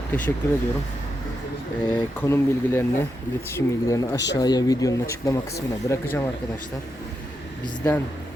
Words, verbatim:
Teşekkür ediyorum. Ee, konum bilgilerini, iletişim bilgilerini aşağıya videonun açıklama kısmına bırakacağım arkadaşlar. Bizden